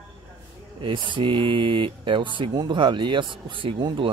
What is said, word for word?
Esse é o segundo rally, o segundo ano.